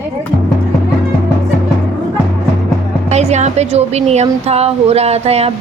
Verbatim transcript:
guys यहाँ पे जो भी नियम था हो रहा था यहाँ